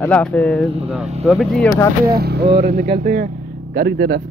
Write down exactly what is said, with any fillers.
अल्लाह हाफिज़। तो अभी जी उठाते हैं और निकलते हैं घर की तरफ।